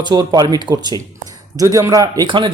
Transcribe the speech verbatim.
বছর পারমিট করছেই। যদি আমরা এখানে